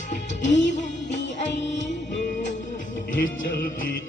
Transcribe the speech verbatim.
ఈ ఉంది అయ్యో ఏ చల్ది